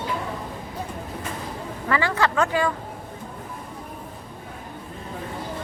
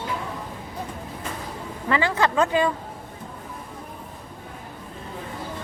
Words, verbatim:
มานั่งขับรถเร็ว